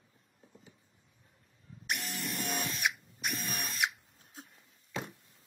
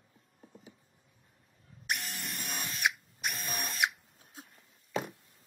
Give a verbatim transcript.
(no speech)